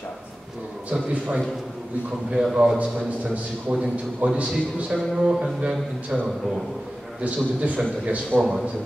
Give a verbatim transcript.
So if I, we compare about, for instance, according to Odyssey Q seven R and then internal R, this will be different, I guess, formats.